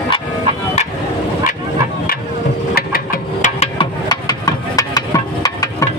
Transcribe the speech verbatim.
(no speech)